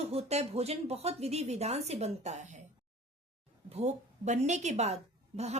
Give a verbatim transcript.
होता है, भोजन बहुत विधि विधान से बनता है। भोग बनने के बाद